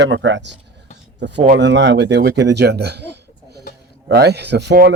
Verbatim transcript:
Democrats to fall in line with their wicked agenda. Right? To fall